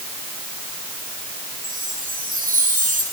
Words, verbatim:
(no speech)